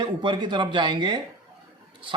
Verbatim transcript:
ऊपर की तरफ जाएंगे